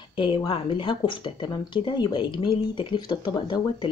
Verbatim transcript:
آه وهعملها كفته. تمام كده. يبقى اجمالي تكلفه الطبق دوت